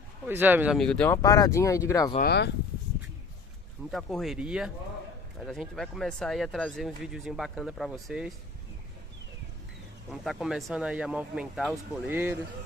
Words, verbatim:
Pois é, meus amigos, deu uma paradinha aí de gravar. Muita correria. Mas a gente vai começar aí a trazer uns videozinhos bacanas pra vocês. Vamos estar começando aí a movimentar os coleiros.